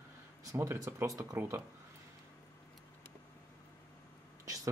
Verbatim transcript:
Смотрится просто круто.